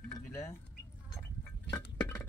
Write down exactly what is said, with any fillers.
বুঝলে